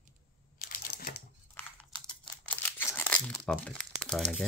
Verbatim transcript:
Pop it, try it again.